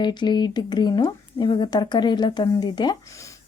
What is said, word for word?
Light light green. ಇವಾಗ ತರಕಾರಿ ಎಲ್ಲ ತಂದಿದೆ.